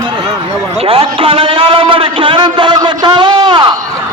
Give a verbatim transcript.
కేకలయ్యాల మరి కేరింతలు కొట్టాలా